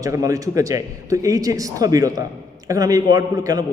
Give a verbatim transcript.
যখন মানুষ ঢুকে যায়। তো এই যে স্থবিরতা, এখন আমি এই ওয়ার্ডগুলো কেন